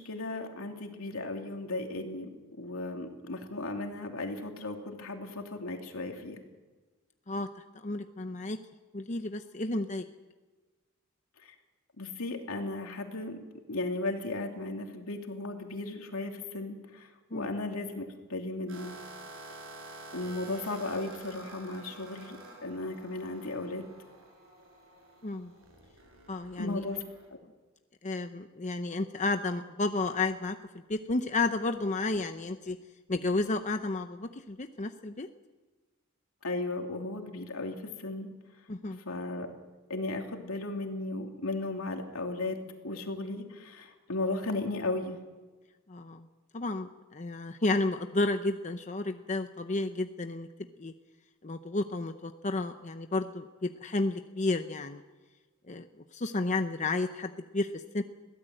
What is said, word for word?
مشكلة عندي كبيرة أوي ومضايقاني ومخنوقة منها بقى لي فترة وكنت حابة أفضفض معاكِ شوية فيها. آه، تحت أمرِك وأنا معاكِ، قولي لي بس إيه اللي مضايقِك؟ بُصّي، أنا حد يعني والدي قاعد معانا في البيت وهو كبير شوية في السِن إمم، وأنا لازم آخُد بالي منّه. الموضوع صعب أوي بصراحة مع الشغل، لإن أنا كمان عندي أولاد. إمم، آه، الموضوع يعني صعب أوي. آمم، يعني أنتِ قاعدة م بابا قاعد معاكم في البيت وأنتِ قاعدة برضه معاه، يعني أنتِ متجوّزة وقاعدة مع باباكِ في البيت في نفس البيت؟ أيوه، وهو كبير أوي في السِن، اهم، فإني آخُد باله منّي ومنّه مع الأولاد وشغلي، الموضوع خانقني أوي. آه، طبعًا آآ، يعني مقدّرة جدًا شعورِك ده وطبيعي جدًا إنِّك تبقي مضغوطة ومتوتّرة، يعني برضه بيبقى حِمل كبير يعني، آآ، وخصوصًا يعني رعاية حد كبير في السِن